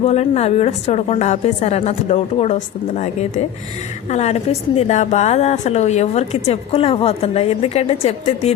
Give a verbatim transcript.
వాళ్ళని నా వీడియోస్ చూడకుండా ఆపేశారన్న డౌట్ కూడా వస్తుంది నాకైతే. అలా అనిపిస్తుంది. నా బాధ అసలు ఎవరికి చెప్పుకోలేకపోతున్నా, ఎందుకంటే చెప్తే